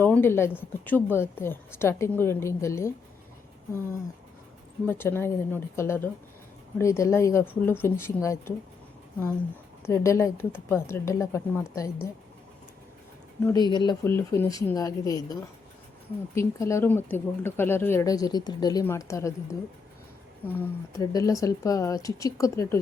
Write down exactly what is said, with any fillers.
Round ಇಲ್ಲ, ಇದು ಸ್ವಲ್ಪ ಚೂಪ್ ಬರುತ್ತೆ ಸ್ಟಾರ್ಟಿಂಗು ಎಂಡಿಂಗಲ್ಲಿ. ತುಂಬ ಚೆನ್ನಾಗಿದೆ ನೋಡಿ ಕಲರು. ನೋಡಿ ಇದೆಲ್ಲ ಈಗ ಫುಲ್ಲು ಫಿನಿಶಿಂಗ್ ಆಯಿತು. ಥ್ರೆಡ್ಡೆಲ್ಲ ಇತ್ತು, ಸ್ವಲ್ಪ ಥ್ರೆಡ್ಡೆಲ್ಲ ಕಟ್ ಮಾಡ್ತಾಯಿದ್ದೆ. ನೋಡಿ ಈಗೆಲ್ಲ ಫುಲ್ಲು ಫಿನಿಶಿಂಗ್ ಆಗಿದೆ. ಇದು ಪಿಂಕ್ ಕಲರು ಮತ್ತು ಗೋಲ್ಡ್ ಕಲರು ಎರಡೇ ಜರಿ ಥ್ರೆಡ್ಡಲ್ಲಿ ಮಾಡ್ತಾ ಇರೋದು. ಇದು ಥ್ರೆಡ್ಡೆಲ್ಲ ಸ್ವಲ್ಪ ಚಿಕ್ಕ ಚಿಕ್ಕ ಥ್ರೆಡ್